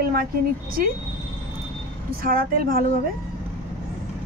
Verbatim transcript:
তেল মাখিয়ে নিচ্ছি, সাদা তেল ভালোভাবে।